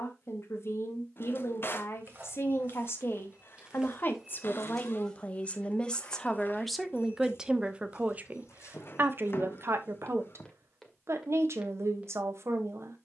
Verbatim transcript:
and ravine, beetling crag, singing cascade, and the heights where the lightning plays and the mists hover are certainly good timber for poetry, after you have caught your poet. But nature eludes all formula.